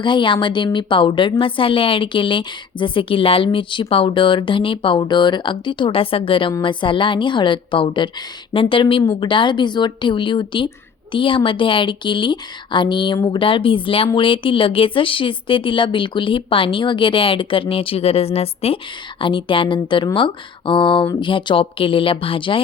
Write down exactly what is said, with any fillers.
बघा यामध्ये मी पावडर्ड मसाले ॲड केले, जसे की लाल मिरची पावडर, धने पावडर, अगदी थोडासा गरम मसाला आणि हळद पावडर. नंतर मी मूग डाळ भिजवत ठेवली होती ती ह्यामध्ये ॲड केली आणि मूग डाळ भिजल्यामुळे ती लगेचच शिजते, तिला बिलकुलही पाणी वगैरे ॲड करण्याची गरज नसते. आणि त्यानंतर मग ह्या चॉप केलेल्या भाज्या